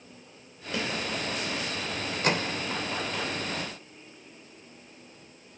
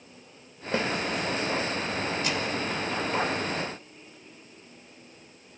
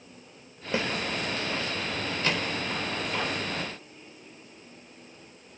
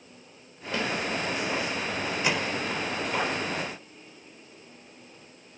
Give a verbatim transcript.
(no speech)